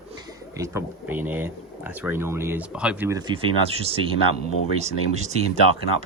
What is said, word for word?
He's probably in here. That's where he normally is. But hopefully with a few females, we should see him out more recently. And we should see him darken up